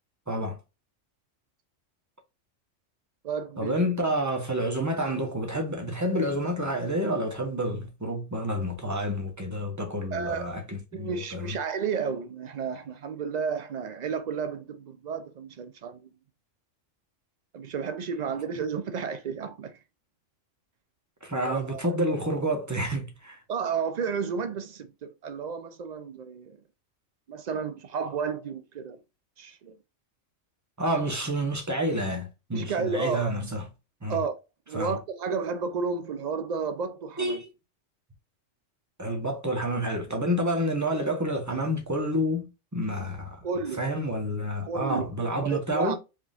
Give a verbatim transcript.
طبعا. طب طيب. انت في العزومات عندكم بتحب بتحب العزومات العائلية ولا بتحب الخروج بقى للمطاعم وكده وتاكل أكل فري مش مش والكلام ده؟ عائلية قوي، احنا احنا الحمد لله احنا عيلة كلها بتدب في بعض، فمش مش عن- مش ما بحبش يبقى ما عندناش عزومات عائلية عامة. فبتفضل الخروجات يعني. اه اه في عزومات بس بتبقى اللي هو مثلا زي مثلا صحاب والدي وكده، مش اه، مش مش كعيلة يعني، مش مش كعيلة العيلة اه. نفسها. اه اه واكتر فاهم. حاجة بحب اكلهم في الحوار ده بط وحمام. البط والحمام حلو. طب انت بقى من النوع اللي بياكل الحمام كله ما كله فاهم ولا اه كله بالعظم لغاية ما بتاعه؟